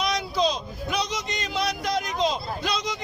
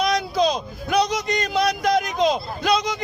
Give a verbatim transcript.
को लोगों की ईमानदारी को लोगों की